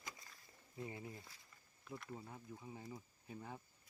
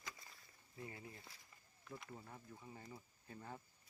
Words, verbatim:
นี่ไงนี่ไงรถด่วนนะครับอยู่ข้างในนู่นเห็นไหมครับ